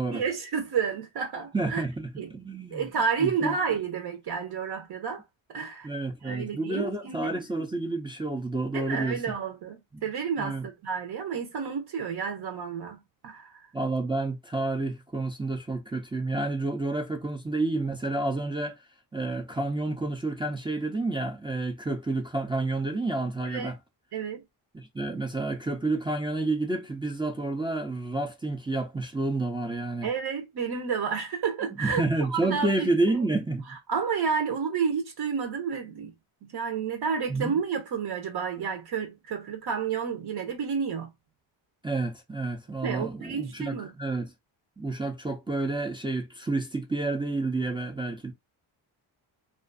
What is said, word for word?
Yaşasın. E, tarihim daha iyi demek yani coğrafyada. Evet, evet. Öyle Bu diyeyim. biraz da tarih Şimdi sorusu gibi bir şey oldu. Do- değil mi? doğru Öyle diyorsun. oldu. Severim Evet. aslında tarihi ama insan unutuyor ya zamanla. Valla ben tarih konusunda çok kötüyüm. Yani co- coğrafya konusunda iyiyim. Mesela az önce e, kanyon konuşurken şey dedin ya, e, köprülü ka- kanyon dedin ya Evet. Antalya'da. Evet. İşte mesela Köprülü Kanyon'a gidip bizzat orada rafting yapmışlığım da var yani. Evet, benim de var. Çok Oradan keyifli değil mi? ama yani Ulubey'i hiç duymadım ve yani neden reklamı mı yapılmıyor acaba? Yani kö, köprülü kamyon yine de biliniyor. Evet, evet. Ve Valla Ulubey'i hiç Uşak, duymadım. evet. Uşak çok böyle şey turistik bir yer değil diye be- belki.